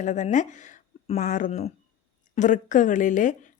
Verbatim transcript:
തന്നെ മാറുന്നു. വൃക്കകളിലെ